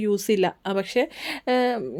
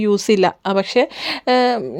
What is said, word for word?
Use ഇല്ല. പക്ഷേ